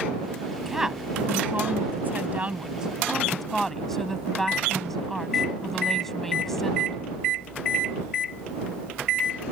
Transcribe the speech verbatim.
cat was born with its head downwards, across its body, so that the back forms an arch, while the legs remain extended.